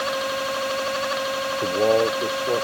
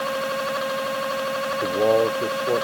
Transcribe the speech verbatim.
The walls just